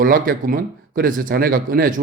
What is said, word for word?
놀랍겠구먼. 그래서 자네가 꺼내주